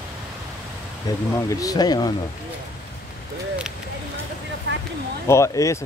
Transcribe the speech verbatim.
Pé de manga de cem anos, ó. Pé de manga virou patrimônio. Ó, esse